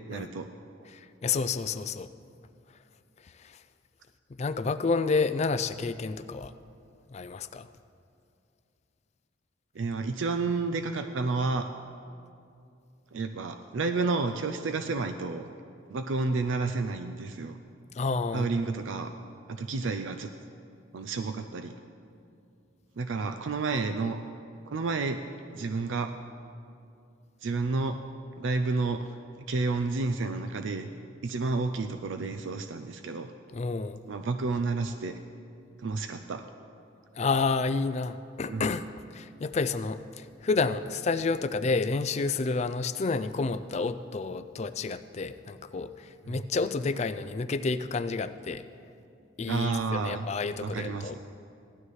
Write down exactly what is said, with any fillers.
やると。いやそうそうそうそう。なんか爆音で鳴らした経験とかはありますか？えー、一番でかかったのはやっぱライブの教室が狭いと爆音で鳴らせないんですよ。あラウリングとかあと機材がちょっとあのしょぼかったり。だからこの前のこの前自分が自分のライブの軽音人生の中で一番大きいところで演奏したんですけど、まあ、爆音鳴らして楽しかった。ああいいなやっぱりその普段スタジオとかで練習するあの室内にこもった音とは違ってなんかこうめっちゃ音でかいのに抜けていく感じがあっていいですよね。やっぱああいうところでやると。